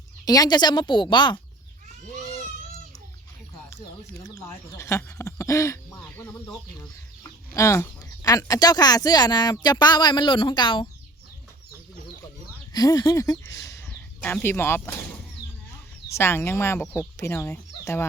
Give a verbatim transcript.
ยังจะเอามาปลูกบ่เอออันเจ้าขาเสื้อนะเจ้าป้าไว้มันหล่นของเก่าน้ำพี่หมอบสั่งยังมาบอกครบพี่น้องเลยแต่ว่า